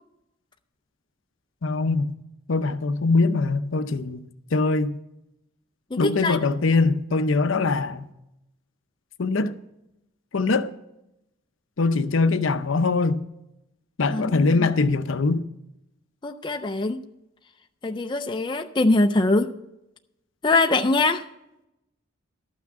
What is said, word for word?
Không, tôi bảo tôi không biết mà tôi chỉ chơi Thì đúng thích cái chơi. vợt đầu tiên tôi nhớ đó là full lít. Full lít tôi chỉ chơi cái dòng đó thôi, bạn có thể lên mạng tìm hiểu thử. Ok bạn, vậy thì tôi sẽ tìm hiểu thử. Bye bye bạn nha.